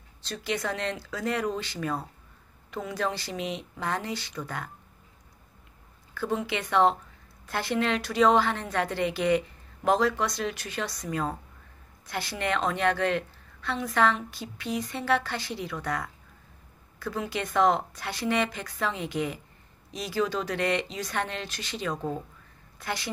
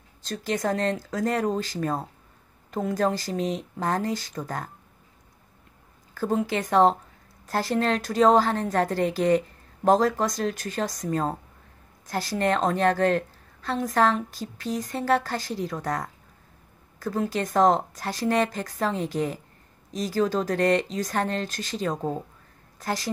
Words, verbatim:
주께서는 은혜로우시며 동정심이 많으시도다. 그분께서 자신을 두려워하는 자들에게 먹을 것을 주셨으며 자신의 언약을 항상 깊이 생각하시리로다. 그분께서 자신의 백성에게 이교도들의 유산을 주시려고 자신